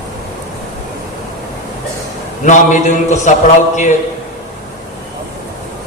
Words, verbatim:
नाउमीदी उनको सपड़ाव किए,